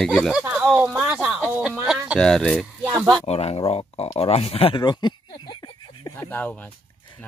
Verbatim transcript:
Iki lho. Sak omah, sak omah. Jare. Ya, Mbak. Orang rokok, orang marung. Enggak tahu, Mas.